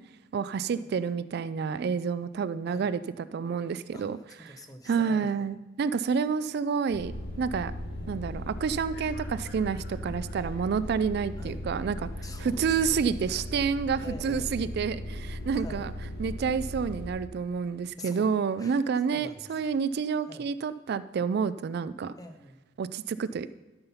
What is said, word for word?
を走ってるみたいな映像も多分流れてたと思うんですけあ、ど、そうです、そうですね。はい。なんかそれもすごい、なんか、なんだろう、アクション系とか好きな人からしたら物足りないっていうか、なんか普そうですね。通すぎて、視点が普通すぎて、なんはい。か寝ちゃいそうになると思うんですけそう、ど、なんかね、そうなんです。そういう日常をはい。切り取ったって思うとなんかええ。落ち着くという。